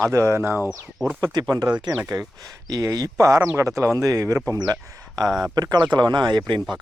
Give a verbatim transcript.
அதை நான் உற்பத்தி பண்ணுறதுக்கு எனக்கு இப்போ ஆரம்ப கட்டத்தில் வந்து விருப்பம் இல்லை. பிற்காலத்தில் வேணால் எப்படின்னு பார்க்கலாம்.